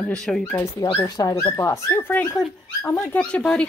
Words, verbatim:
I'm going to show you guys the other side of the bus. Here, Franklin, I'm going to get you, buddy.